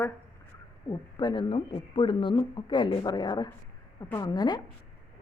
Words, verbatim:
ഉപ്പനെന്നും ഉപ്പിടുന്നെന്നും ഒക്കെ അല്ലേ പറയാറ്. അപ്പോൾ അങ്ങനെ